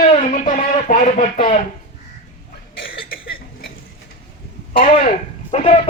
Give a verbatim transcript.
நிமித்தமாக பாடுபட்டார். அவள் உத்தரப்